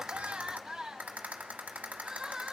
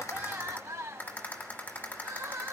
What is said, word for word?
(no speech)